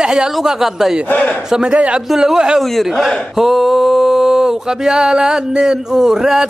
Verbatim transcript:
dhexyaal uga qaday samigay Cabdulla waxa uu yiri hoo qabyaalad nin uu raad